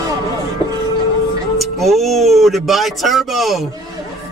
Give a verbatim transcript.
Oh, the bi-turbo.